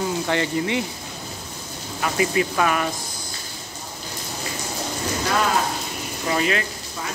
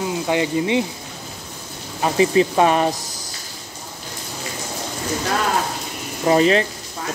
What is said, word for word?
kayak gini aktivitas proyek